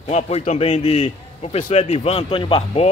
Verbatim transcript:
com apoio também de professor Edivan Antônio Barbosa.